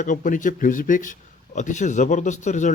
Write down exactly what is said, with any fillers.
कंपनीचे फ्युजिफिक्स अतिशय जबरदस्त रिझल्ट